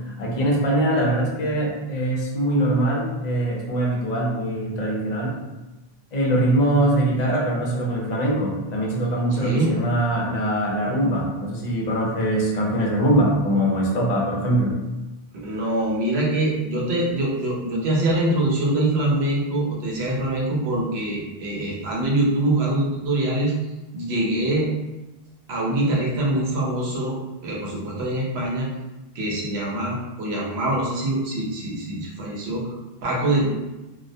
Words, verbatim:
Aquí en España la verdad es que es muy normal, eh, es muy habitual, muy tradicional, eh, los ritmos de guitarra, pero no solo con el flamenco, también se toca mucho lo que se Sí, llama la, la rumba. No sé si conoces canciones de rumba, como Estopa, por ejemplo. no, mira que yo te, yo, yo, yo te hacía la introducción del flamenco, o te decía del flamenco, porque eh, estando en YouTube buscando tutoriales, llegué a un guitarrista muy famoso, eh, por supuesto allá en España, que se llama, o llamaba, no sé si, si, si, si falleció, Paco de